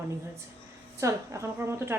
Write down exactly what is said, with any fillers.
অনি হয়েছে। চলো এখনকার মতো